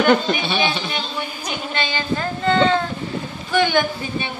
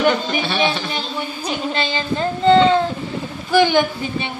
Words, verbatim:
Kulot din yan yung gunching na yan, ano. Kulot din yung